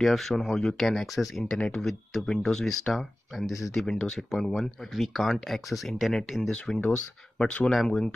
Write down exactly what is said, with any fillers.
we have shown how you can access internet with the Windows Vista, and this is the Windows eight point one, but we can't access internet in this Windows. But soon I am going